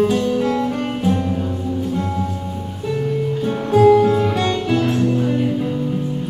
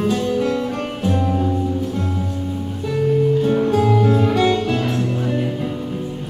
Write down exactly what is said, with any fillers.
(no speech)